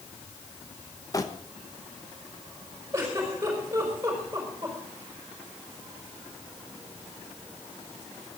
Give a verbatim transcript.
(no speech)